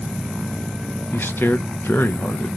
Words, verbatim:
He stared very hard at me.